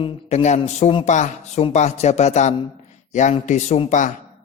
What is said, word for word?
dengan sumpah-sumpah jabatan yang disumpah